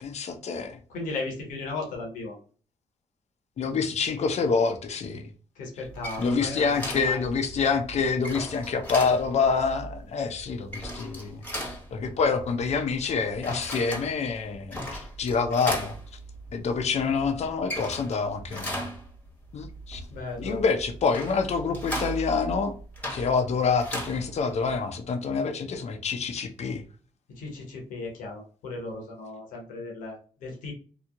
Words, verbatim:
Pensa a te. Quindi l'hai visti più di una volta dal vivo? Li ho visti cinque o sei volte, sì. Che Li ho spettacolo, visti eh? anche, li ho visti anche, li ho visti anche a Padova. Eh sì, l'ho visti. Perché poi ero con degli amici e assieme giravamo. E dove c'erano novantanove posti andavamo anche noi. Mm. Bello. Invece poi un altro gruppo italiano che ho adorato, che ho iniziato ad adorare, ma soltanto nella recente, sono i C C C P. I C C C P è chiaro, pure loro sono sempre del, del team.